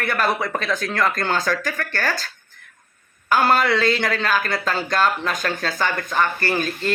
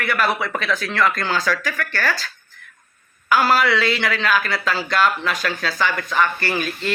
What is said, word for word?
Bago ko ipakita sa inyo aking mga certificate, ang mga lay na rin na aking natanggap na siyang sinasabit sa aking liit